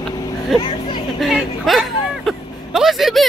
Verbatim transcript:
I wasn't me.